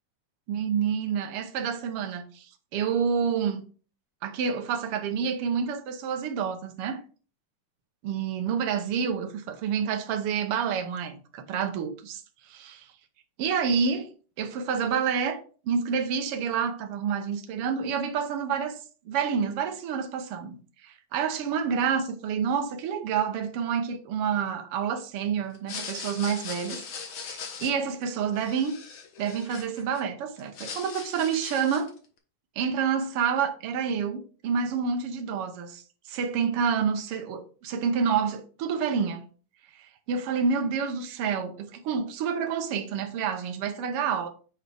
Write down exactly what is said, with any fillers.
Menina, essa da semana. Eu aqui eu faço academia e tem muitas pessoas idosas, né? E no Brasil eu fui, fa- fui inventar de fazer balé uma época para adultos. E aí eu fui fazer balé, me inscrevi, cheguei lá, tava arrumadinha esperando e eu vi passando várias velhinhas, várias senhoras passando. Aí eu achei uma graça, eu falei, nossa, que legal, deve ter uma, equipe- uma aula sênior, né, para pessoas mais velhas. E essas pessoas devem devem fazer esse balé, tá certo? Aí quando a professora me chama, entra na sala, era eu e mais um monte de idosas, setenta anos, se- setenta e nove, tudo velhinha. E eu falei, meu Deus do céu, eu fiquei com super preconceito, né? Falei, ah, gente, vai estragar a aula.